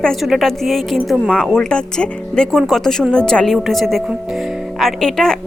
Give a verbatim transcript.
স্প্যাচুলাটা দিয়েই কিন্তু মা উল্টাচ্ছে। দেখুন কত সুন্দর জালি উঠেছে দেখুন। আর এটা